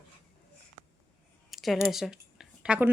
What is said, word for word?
চলে এসো ঠাকুর